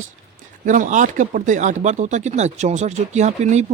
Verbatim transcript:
अगर हम आठ का पढ़ते आठ बार तो होता कितना चौंसठ, जो कि यहाँ पे नहीं